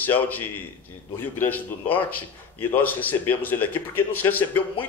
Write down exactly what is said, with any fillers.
de, de, do Rio Grande do Norte, e nós recebemos ele aqui, porque nos recebeu muito